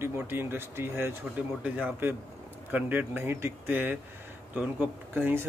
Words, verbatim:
छोटी मोटी इंडस्ट्री है, छोटे मोटे जहाँ पे कैंडिडेट नहीं टिकते हैं तो उनको कहीं से